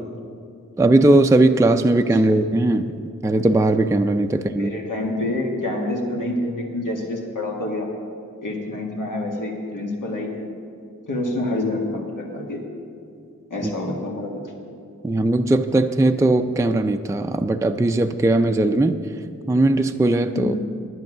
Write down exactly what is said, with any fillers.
तो अभी तो सभी क्लास में भी कैमरे हो गए हैं। पहले तो बाहर भी कैमरा नहीं था कहीं। मेरे टाइम पे कैमरेज तो नहीं थे, लेकिन जैसे जैसे बड़ा होता गया, एट्थ नाइन्थ में आया, वैसे ही प्रिंसिपल आई, फिर उसने हर जगह कैमरा लगवा दिया। ऐसा हुआ था हमारा कुछ। हम लोग जब तक थे तो कैमरा नहीं था, बट अभी जब गया मैं जल्द में, कॉन्वेंट स्कूल है तो